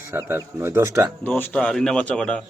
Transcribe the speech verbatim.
সাত আট নয় দশটা দশটা আর ইনা বাচ্চা কটা